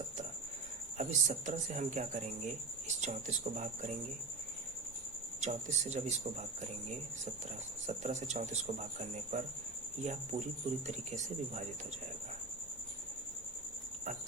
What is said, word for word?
सत्रह। अब इस सत्रह से हम क्या करेंगे, इस चौंतीस को भाग करेंगे। चौंतीस से जब इसको भाग करेंगे, सत्रह सत्रह से चौंतीस को भाग करने पर यह पूरी पूरी तरीके से विभाजित हो जाएगा।